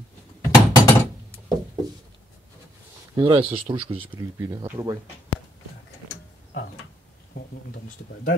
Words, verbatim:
Мне нравится, что ручку здесь прилепили. Врубай. А, ну, да, наступает.